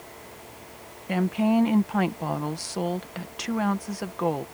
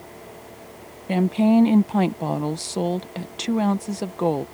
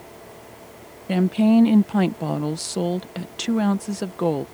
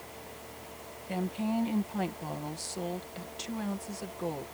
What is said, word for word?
Champagne in pint bottles sold at two ounces of gold.